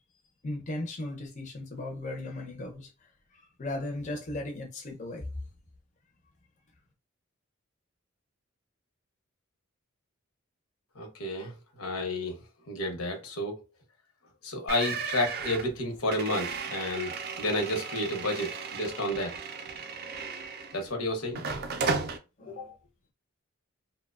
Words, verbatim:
intentional decisions about where your money goes rather than just letting it slip away. Okay, I get that. So, so I track everything for a month, and then I just create a budget based on that. That's what you're saying.